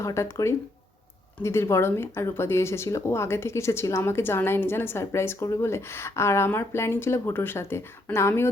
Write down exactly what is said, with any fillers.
হঠাৎ করেই দিদির বড় মেয়ে আর রূপাদি এসেছিলো। ও আগে থেকে এসেছিলো, আমাকে জানায়নি, জানো, সারপ্রাইজ করবে বলে। আর আমার প্ল্যানিং ছিল ভুটোর সাথে, মানে আমিও